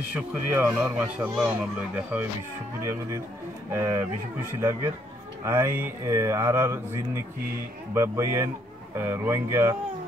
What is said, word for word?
शुक्रिया अनर माशाल्लाह अनर लई দেখা হয় বেশি শুকরিয়া করি বেশি খুশি লাগে আই আর আর জিন্নি কি বাবাইন রোহিঙ্গা